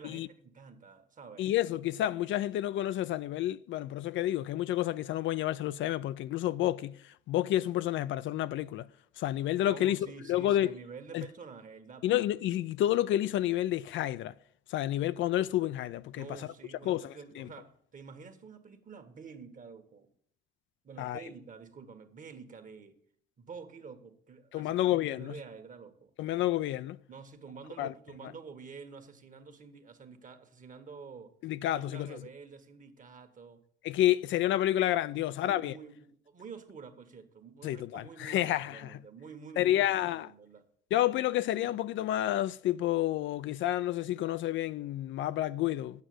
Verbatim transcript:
A la gente le encanta, ¿sabes? Y eso, quizás mucha gente no conoce eso a nivel, bueno, por eso que digo, que hay muchas cosas que quizás no pueden llevarse al U C M, porque incluso Bucky, Bucky es un personaje para hacer una película. O sea, a nivel de lo que él No, hizo, sí, sí, luego sí, a de... nivel de el- personaje, él da y, no, y, no- para... y- y todo lo que él hizo a nivel de Hydra. O sea, a nivel cuando él estuvo en Hydra, porque No, pasaron sí, muchas no, cosas en ese porque, o tiempo. sea, ¿te imaginas tú una película bélica, loco? Bueno, Ay, bélica, discúlpame, bélica de Bucky, loco, que- tomando asesinato gobiernos, de Hydra, loco. tomando gobiernos, No, sí, tumbando, lo- igual, igual, tumbando gobierno, asesinando, sindi- a sindica- asesinando sindicatos y figuras cosas así. rebeldes, sindicatos. Es que sería una película grandiosa. Ahora bien, Muy, muy oscura, por cierto. Una sí, película total. muy, muy oscura, realmente. Muy, muy, muy oscura, en Sería, verdad. yo opino que sería un poquito más tipo, quizás no sé si conoce bien más Black Widow.